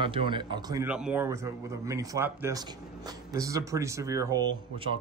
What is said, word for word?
Not doing it. I'll clean it up more with a with a mini flap disc. This is a pretty severe hole, which I'll